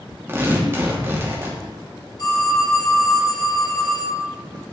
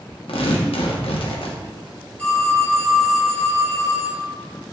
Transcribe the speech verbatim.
(no speech)